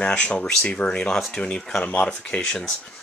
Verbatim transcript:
national receiver, and you don't have to do any kind of modifications.